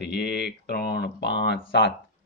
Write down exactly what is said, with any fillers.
એક ત્રણ પાંચ સાત